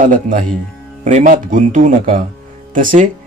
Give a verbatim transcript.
चालत नाही. प्रेमात गुंतू नका. तसे